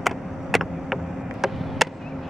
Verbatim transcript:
(no speech)